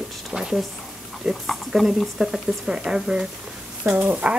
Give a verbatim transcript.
like this, it's gonna be stuck like this forever. So I